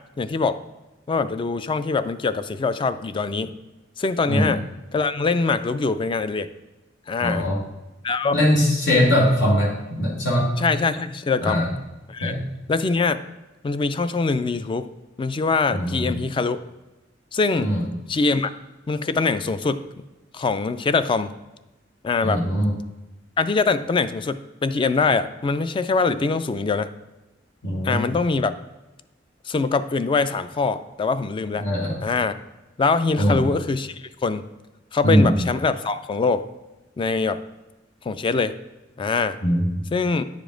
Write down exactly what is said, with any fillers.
อย่างที่บอกว่าแบบจะดูช่องที่แบบมันเกี่ยวกับสิ่งที่เราชอบอยู่ตอนนี้ซึ่งตอนเนี้ยอืมกำลังเล่นหมากรุกอยู่เป็นงานอดิเรกอ่าอ๋อแล้วเล่นเชฟดอทคอมไหมใช่ไหมใช่ใช่ใช่เชลกอ่าอมโอเคแล้วทีเนี้ยมันจะมีช่องช่องหนึ่งใน YouTube มันชื่อว่า อื จี เอ็ม ม Hikaru ซึ่ง อืม จี เอ็ม อมอ่ะมันคือตำแหน่งสูงสุดของเชฟ ดอท คอม อ่าอืแบบมการที่จะตำแหน่งสูงสุดเป็น จี เอ็ม ได้อ่ะมันไม่ใช่แค่ว่าเรตติ้งต้องสูงอย่างเดียวนะอือ่ามันต้องมมีแบบส่วนประกอบอื่นด้วยสามข้อแต่ว่าผมลืมแล้วเออ่าอแล้วฮิคารุก็คือชื่อคนเขาเป็นอืมแบบแชมป์อันดับสองของโลกในแบบของเชสเลยอ่าอืมซึ่ง